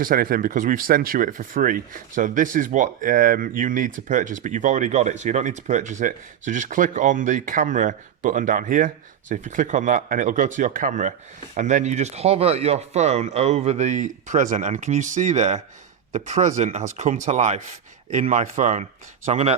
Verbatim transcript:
anything because we've sent you it for free. So this is what um, you need to purchase, but you've already got it, so you don't need to purchase it. So just click on the camera button down here. So if you click on that, and it'll go to your camera, and then you just hover your phone over the present, and can you see there the present has come to life in my phone? So I'm gonna